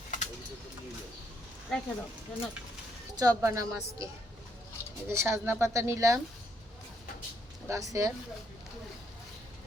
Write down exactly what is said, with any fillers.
রেখে দাও কেন চপ বানাম আজকে। এই যে সজনা পাতা নিলাম গাছের,